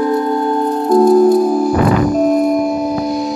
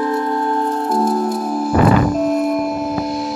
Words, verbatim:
(no speech)